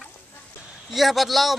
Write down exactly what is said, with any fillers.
यह बदलाव